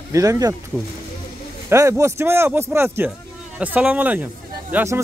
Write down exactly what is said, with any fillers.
Bedam kelibdi-ku. Ey, bos kim aya? Bos bratga. Assalomu alaykum. Yaxshimisiz?